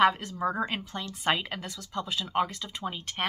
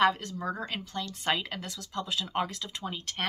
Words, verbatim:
have is Murder in Plain Sight, and this was published in August of twenty ten.